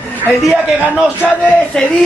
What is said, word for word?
El día que ganó Sade, ese día...